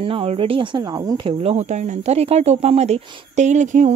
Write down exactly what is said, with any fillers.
already असं लावून ठेवलं होतं आणि नंतर एका टोपामध्ये तेल घेऊन